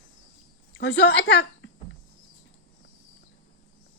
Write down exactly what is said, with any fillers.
Hồi số ít thật.